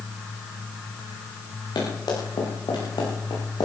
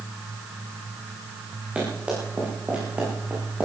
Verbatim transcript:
(no speech)